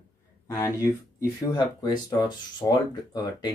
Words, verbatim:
And if if you have quest or solved uh, ten